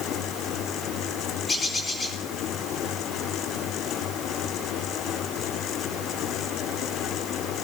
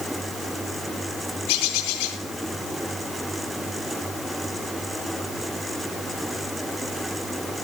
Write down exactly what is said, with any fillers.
(no speech)